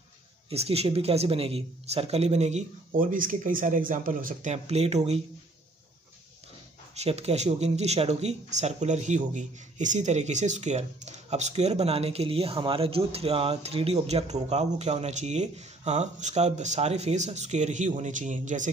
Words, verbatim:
इसकी शेप भी कैसी बनेगी, सर्कल ही बनेगी। और भी इसके कई सारे एग्जाम्पल हो सकते हैं। प्लेट हो गई, शेप कैसी होगी इनकी, शैडो की सर्कुलर ही होगी। इसी तरीके से स्क्वायर, अब स्क्वायर बनाने के लिए हमारा जो थ्री डी ऑब्जेक्ट होगा वो क्या होना चाहिए, हाँ उसका सारे फेस स्क्वायर ही होने चाहिए। जैसे